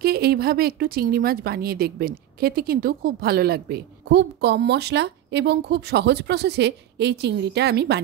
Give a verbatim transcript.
আজকে এইভাবে একটু চিংড়ি মাছ বানিয়ে দেখবেন, খেতে কিন্তু খুব ভালো লাগবে। খুব কম মশলা এবং খুব সহজ প্রসেসে এই চিংড়িটা আমি বানিয়ে